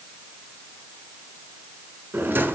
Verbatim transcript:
(no speech)